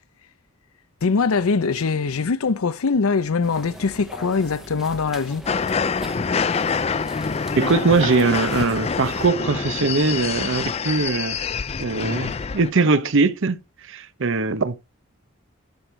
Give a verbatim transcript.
Dis-moi David, j'ai vu ton profil là et je me demandais, tu fais quoi exactement dans la vie? Écoute, moi j'ai un, un parcours professionnel euh, un peu euh, euh, hétéroclite. Euh,